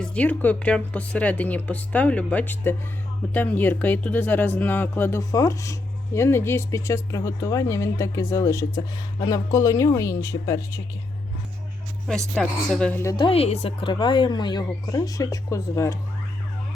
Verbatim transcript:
З діркою прямо посередині поставлю, бачите, бо там дірка. І туди зараз накладу фарш. Я сподіваюся, під час приготування він так і залишиться. А навколо нього інші перчики. Ось так це виглядає і закриваємо його кришечку зверху.